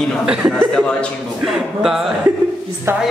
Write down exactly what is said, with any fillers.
Na Stella Timbu. Tá. Está